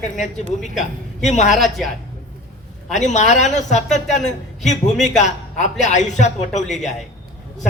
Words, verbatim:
करण्याची भूमिका ही महाराजची आहे आणि महाराजनं सातत्यानं ही भूमिका आपल्या आयुष्यात वठवलेली आहे.